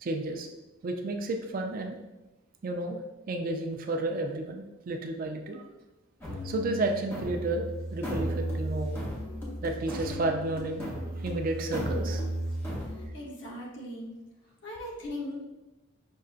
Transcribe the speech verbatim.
changes, which makes it fun and you know engaging for everyone, little by little. So this action create a ripple effect, you know, that reaches far beyond im- immediate circles. Exactly. And I think